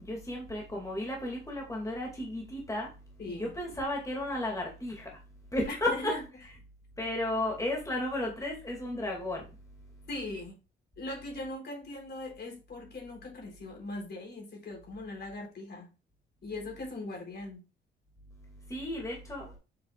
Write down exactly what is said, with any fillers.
yo siempre, como vi la película cuando era chiquitita, sí. yo pensaba que era una lagartija. Pero, pero es la número tres, es un dragón. Sí. Lo que yo nunca entiendo es por qué nunca creció más de ahí, se quedó como una lagartija. Y eso que es un guardián. Sí, de hecho,